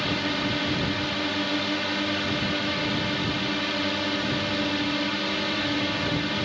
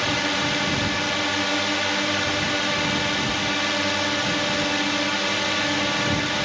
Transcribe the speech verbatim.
(no speech)